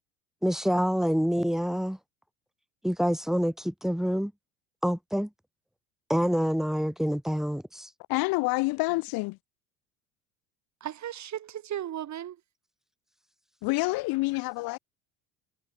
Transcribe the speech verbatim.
Michelle and Mia, you guys want to keep the room open? Anna and I are going to bounce. Anna, why are you bouncing? I got shit to do, woman. Really? You mean you have a life?